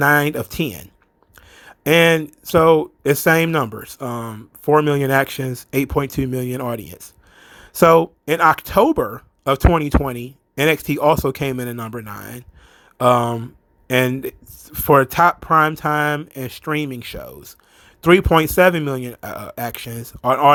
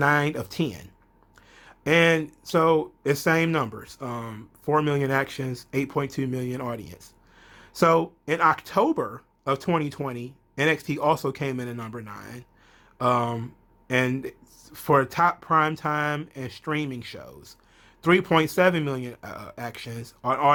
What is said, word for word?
nine of ten. And so it's same numbers, um, four million actions, eight point two million audience. So in October of twenty twenty, N X T also came in at number nine. Um, and for top primetime and streaming shows, three point seven million uh, actions on